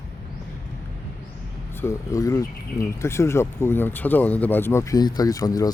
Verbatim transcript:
그래서 여기를 택시를 잡고 그냥 찾아왔는데 마지막 비행기 타기 전이라서